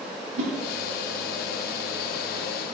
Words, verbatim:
(no speech)